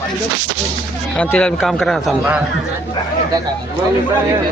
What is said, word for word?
कांतीलाल काम करना था।